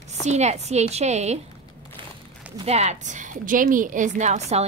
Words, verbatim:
seen at C H A that Jamie is now selling